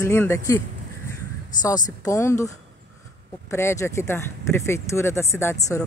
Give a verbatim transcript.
Linda aqui, sol se pondo. O prédio aqui da prefeitura da cidade de Sorocaba.